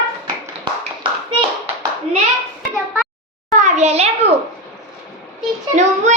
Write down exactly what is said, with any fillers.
next నువ్వు